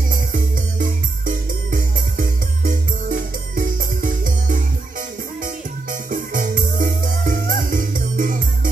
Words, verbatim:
(no speech)